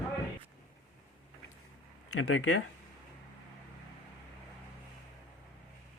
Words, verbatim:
এটাকে